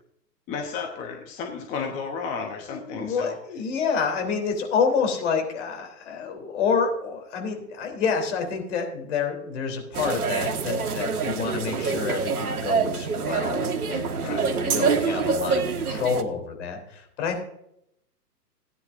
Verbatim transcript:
mess up or something's going to go wrong or something. Well, So, yeah, I mean, it's almost like, uh, or, I mean, I- yes, I think that there, there's a part of that, that, that you want to make sure everything goes, uh, you really have a lot of control over that. But I